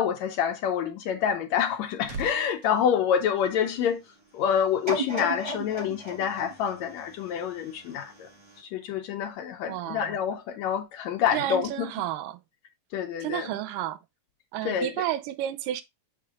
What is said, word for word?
我才想起来我零钱袋没带回来，然后我就我就去我我我去拿的时候，那个零钱袋还放在那儿，就没有人去拿的，就就真的很很让让我很让我很感动，真好，对对对，真的很好。呃，迪拜这边其实